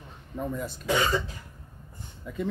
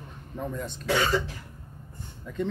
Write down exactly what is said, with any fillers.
Now I'm asking.